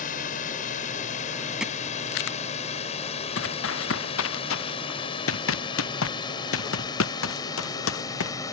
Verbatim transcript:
(no speech)